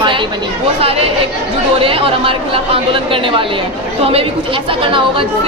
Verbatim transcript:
Party बनी, वो सारे एकजुट हो रहे हैं और हमारे खिलाफ आंदोलन करने वाले हैं। तो हमें भी कुछ ऐसा करना होगा जिससे